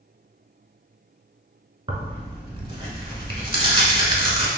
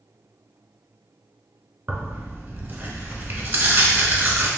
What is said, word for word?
(no speech)